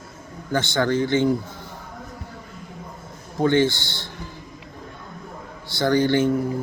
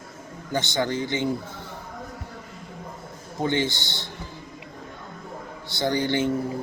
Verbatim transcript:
na sariling pulis, sariling